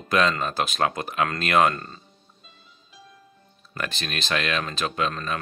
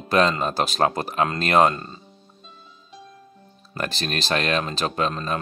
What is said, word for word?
ban atau selaput amnion. Nah, di sini saya mencoba menambah